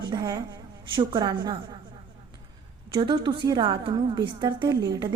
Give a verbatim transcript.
ਸ਼ਬਦ ਹੈ ਸ਼ੁਕਰਾਨਾ। ਜਦੋਂ ਤੁਸੀਂ ਰਾਤ ਨੂੰ ਬਿਸਤਰ ਤੇ ਲੇਟਦੇ